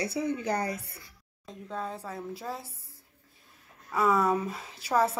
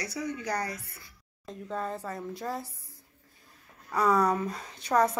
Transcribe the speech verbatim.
I told you guys, you guys, I am dressed. Um, try